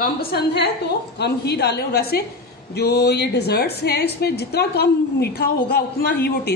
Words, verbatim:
कम पसंद है तो कम ही डालें। और वैसे जो ये डिजर्ट्स हैं इसमें जितना कम मीठा होगा उतना ही वो